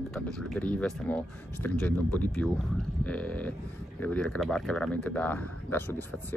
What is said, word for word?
mettendo giù le derive, stiamo stringendo un po' di più e devo dire che la barca è veramente da, da soddisfazione.